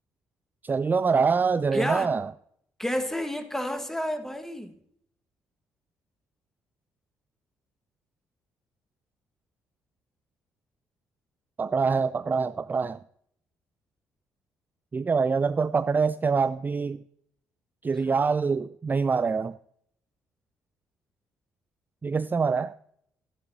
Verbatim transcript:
चल लो महाराज क्या? रेना। कैसे? ये कहाँ से आए भाई? पकड़ा है पकड़ा है पकड़ा है। ठीक है भाई, अगर कोई पकड़े इसके बाद भी कि रियाल नहीं मारेगा। ये किससे मारा है?